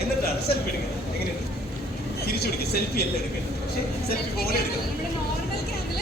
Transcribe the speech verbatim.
എന്നിട്ടാണ് സെൽഫി എടുക്കുന്നത്. എങ്ങനെയുണ്ട്? തിരിച്ചു പിടിക്കുക. സെൽഫി എല്ലാം എടുക്കുന്നത്, പക്ഷേ സെൽഫി പോലെ എടുക്കണം.